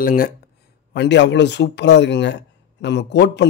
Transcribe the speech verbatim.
இல்லைங்க, வண்டி அவ்வளோ சூப்பராக இருக்குங்க. நம்ம கோட் பண்ண